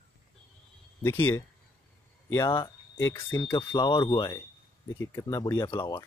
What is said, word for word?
देखिए, यहाँ एक सिम का फ्लावर हुआ है, देखिए कितना बढ़िया फ्लावर।